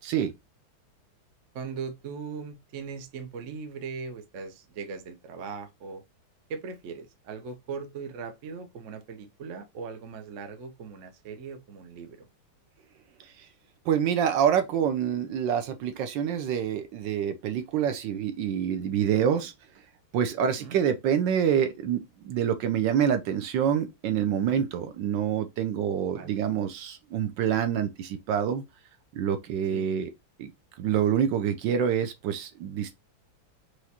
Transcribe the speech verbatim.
Sí, Cuando tú tienes tiempo libre o estás llegas del trabajo, ¿qué prefieres? ¿Algo corto y rápido como una película o algo más largo como una serie o como un libro? pues mira, ahora con las aplicaciones de de películas y vi y videos, pues ahora sí Ujú, que depende, mm, de lo que me llame la atención en el momento. No tengo, vale, digamos, un plan anticipado. Lo sí, que, eh, lo lo único que quiero es, pues, dis